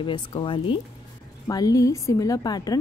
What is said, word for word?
వేసుకోవాలి. మళ్ళీ similar pattern